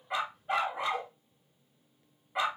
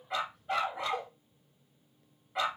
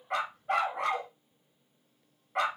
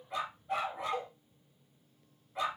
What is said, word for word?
(no speech)